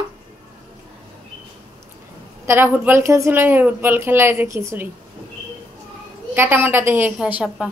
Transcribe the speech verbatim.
তারা ফুটবল খেলছিল, এই ফুটবল খেলায় যে খিচুড়ি কাটামাটা দেহে খায় সাপ্পা।